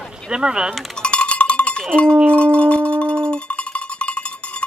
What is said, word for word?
Zimmerman in the game.